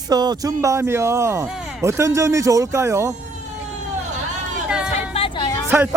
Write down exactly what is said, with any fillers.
그래서 줌바하면 네. 어떤 점이 좋을까요? 일단 살 빠져요. 살